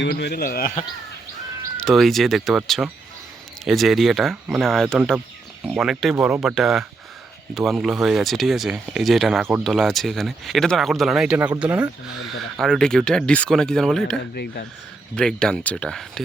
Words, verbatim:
তো এই যে দেখতে পাচ্ছ এই যে এরিয়াটা মানে আয়তনটা অনেকটাই বড়, বাট দোকানগুলো হয়ে গেছে, ঠিক আছে। এই যে এটা নাকরদোলা আছে এখানে, এটা তো নাকরদোলা না, এটা নাকরদোলা না, আর ওটা কি ওটা ডিস্কো না কি জানো বলে, এটা ব্রেক ডান্স, এটা ঠিক